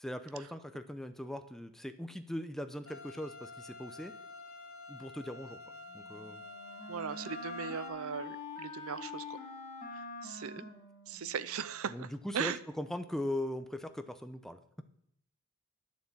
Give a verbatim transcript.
C'est la plupart du temps quand quelqu'un vient te voir, te c'est ou qu'il te il a besoin de quelque chose parce qu'il sait pas où c'est, ou pour te dire bonjour, quoi. Donc heu Voilà, c'est les deux meilleures, heu, les deux meilleures choses, quoi. C'est c'est safe. Donc du coup, c'est vrai que je peux comprendre qu'on préfère que personne nous parle.